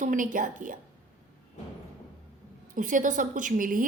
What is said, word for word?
तुमने क्या किया? उसे तो सब कुछ मिल ही